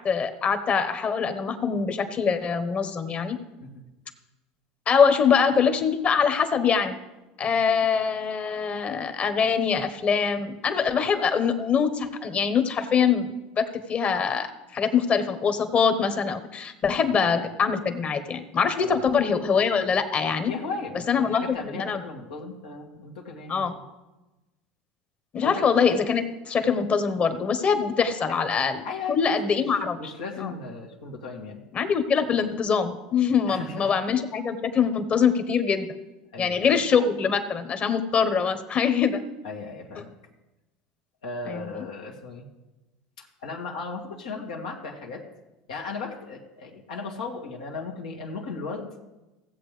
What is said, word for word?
قعدت احاول اجمعهم بشكل منظم يعني، او اشوف بقى كولكشن دي بقى على حسب يعني اغاني، افلام. انا بحب نوتس يعني، نوتس حرفيا بكتب فيها حاجات مختلفه، وصفات مثلا. بحب اعمل تجميعات يعني، معرفش دي تعتبر هوايه ولا لا يعني، بس انا بلاحظ ان انا اه مش عارفه والله اذا كانت شكل منتظم برضه، بس هي بتحصل على الاقل. أيوة كل قد ايه معرفش. مش لازم تكون بتايم يعني. عندي مشكله في الانتظام. ما بعملش حاجه بشكل منتظم كتير جدا يعني، غير الشغل مثلا عشان مضطره مثلا حاجه كده. ايوه ايوه فاهمك. فاهمني؟ آه اسمه ايه؟ انا ما انا ما اعتقدش ان انا اتجمعت حاجات يعني. انا بكت انا بصور يعني. انا ممكن ايه، انا ممكن الوقت